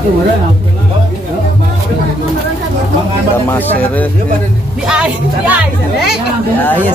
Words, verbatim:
Sama sere di air, di air,